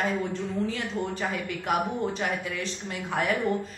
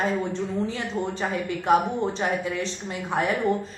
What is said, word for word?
चाहे वो जुनूनियत हो, चाहे बेकाबू हो, चाहे तेरे इश्क में घायल हो,